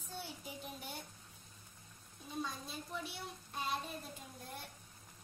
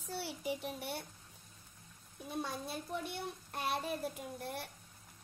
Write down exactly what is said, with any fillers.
ഇട്ടിട്ടുണ്ട്, പിന്നെ മഞ്ഞൾപ്പൊടിയും ആഡ് ചെയ്തിട്ടുണ്ട്.